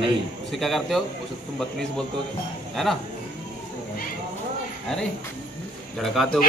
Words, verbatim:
नहीं उसे क्या करते हो, उसे तुम बदतमीज बोलते हो, है ना, है नहीं, झड़काते हो।